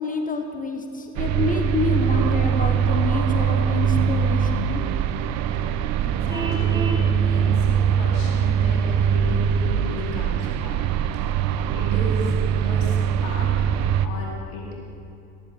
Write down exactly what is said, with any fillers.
little twists that made me wonder about the nature of inspiration. For me, it's a question that really becomes home. It is a spark or it